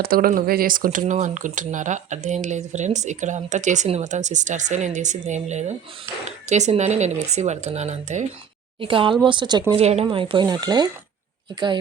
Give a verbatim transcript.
తర్వాత కూడా నువ్వే చేసుకుంటున్నావు అనుకుంటున్నారా? అదేం లేదు ఫ్రెండ్స్, ఇక్కడ అంతా చేసింది మొత్తం సిస్టర్సే, నేను చేసింది ఏం లేదు. చేసిందని నేను మిక్సీ పడుతున్నాను అంతే. ఇక ఆల్మోస్ట్ చట్నీ చేయడం అయిపోయినట్లే. ఇక